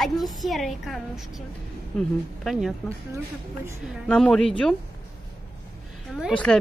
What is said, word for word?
одни серые камушки. Угу, понятно. На море идем? На море? После